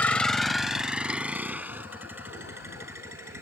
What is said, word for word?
(no speech)